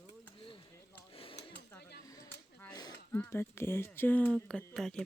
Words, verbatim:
Bà tía chưa cả ta thì